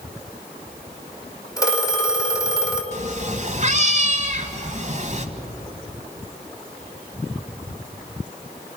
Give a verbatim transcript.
(no speech)